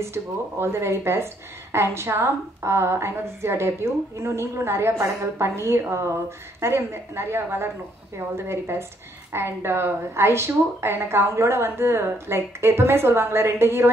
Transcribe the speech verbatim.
to go. All the very best. And Shyam, uh, I know this is your debut. You know, you nariya padangal panni, nariya nariya valarno. Okay, all the very best. And uh, Aishu, enakku avangaloda vandu like eppome solvaangala rendu hero